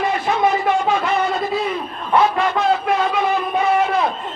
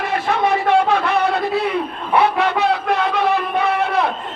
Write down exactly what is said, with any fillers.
সম্মানিত প্রধান অতিথি অধ্যাপক